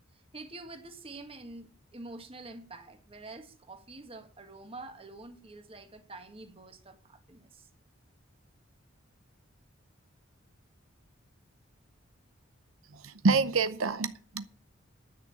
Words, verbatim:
hit you with the same in emotional impact, whereas coffee's a- aroma alone feels like a tiny burst of happiness. I get that.